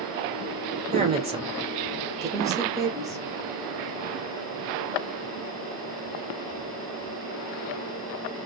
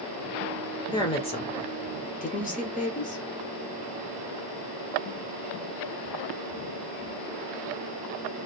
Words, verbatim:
Pyramid somewhere. Didn't we see pigs?